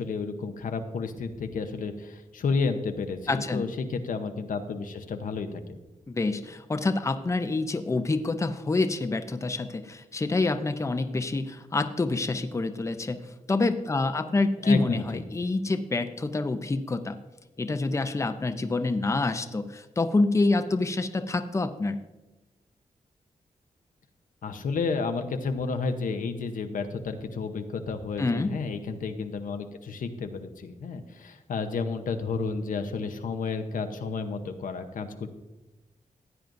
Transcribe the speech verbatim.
আসলে ওইরকম খারাপ পরিস্থিতি থেকে আসলে সরিয়ে আনতে পেরেছি। তো আচ্ছা। সেই ক্ষেত্রে আমার কিন্তু আত্মবিশ্বাসটা ভালোই থাকে। বেশ। অর্থাৎ আপনার এই যে অভিজ্ঞতা হয়েছে ব্যর্থতার সাথে, সেটাই আপনাকে অনেক বেশি আত্মবিশ্বাসী করে তুলেছে। তবে আ আপনার কি মনে একদমই হয় ঠিক। এই যে ব্যর্থতার অভিজ্ঞতা, এটা যদি আসলে আপনার জীবনে না আসতো, তখন কি এই আত্মবিশ্বাসটা থাকতো আপনার? আসলে আমার কাছে মনে হয় যে এই যে, যে ব্যর্থতার কিছু অভিজ্ঞতা হয়েছে, হুম। হ্যাঁ? এইখান থেকে কিন্তু আমি অনেক কিছু শিখতে পেরেছি, হ্যাঁ? আ যেমনটা ধরুন যে আসলে সময়ের কাজ সময় মতো করা, কাজগুলো